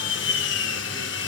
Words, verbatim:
(no speech)